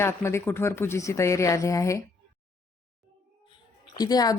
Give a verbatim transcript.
आतमध्ये कुठवर पूजेची तयारी आली आहे. इथे